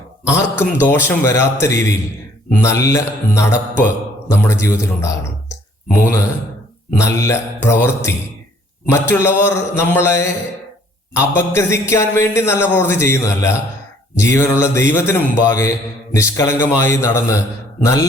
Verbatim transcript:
ആർക്കും ദോഷം വരാത്ത രീതിയിൽ നല്ല നടപ്പ് നമ്മുടെ ജീവിതത്തിൽ ഉണ്ടാകണം. മൂന്ന്, നല്ല പ്രവൃത്തി. മറ്റുള്ളവർ നമ്മളെ അപഗ്രഹിക്കാൻ വേണ്ടി നല്ല പ്രവൃത്തി ചെയ്യുന്നതല്ല, ജീവനുള്ള ദൈവത്തിന് മുമ്പാകെ നിഷ്കളങ്കമായി നടന്ന് നല്ല